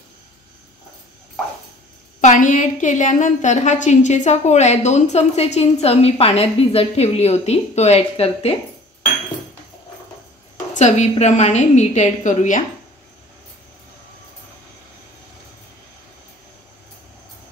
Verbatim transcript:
पाणी ऍड केल्यानंतर हा चिंचेचा कोळ आहे, दोन चमचे चिंच मी पाण्यात भिजत ठेवली होती तो ऍड करते। चवीप्रमाणे मीठ ऍड करूया।